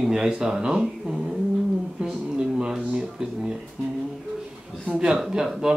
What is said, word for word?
Mia Isa, no? Đừng mà miệng, miệng. Biar, biar,